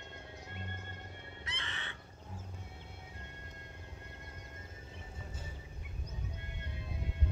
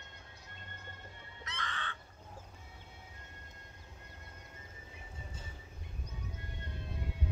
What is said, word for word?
(no speech)